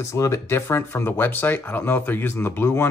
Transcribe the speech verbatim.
It's a little bit different from the website. I don't know if they're using the blue one